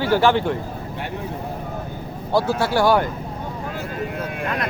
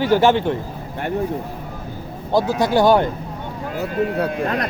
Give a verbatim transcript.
গাবি কই অদ্ভুত থাকলে হয়